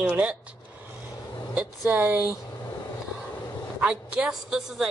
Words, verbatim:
unit. It's a, I guess this is a